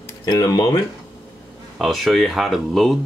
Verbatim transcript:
In a moment, I'll show you how to load